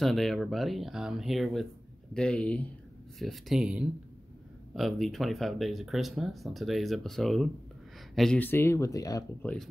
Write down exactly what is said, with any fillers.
Sunday, everybody. I'm here with day fifteen of the twenty-five days of Christmas on today's episode. As you see with the Apple placement.